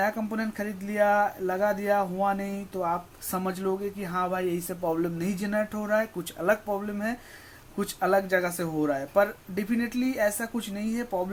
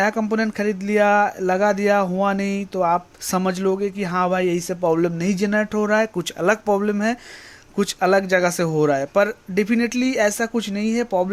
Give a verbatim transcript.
नया कंपोनेंट खरीद लिया, लगा दिया, हुआ नहीं, तो आप समझ लोगे कि हाँ भाई यही से प्रॉब्लम नहीं जनरेट हो रहा है, कुछ अलग प्रॉब्लम है, कुछ अलग जगह से हो रहा है। पर डेफिनेटली ऐसा कुछ नहीं है। प्रॉब्लम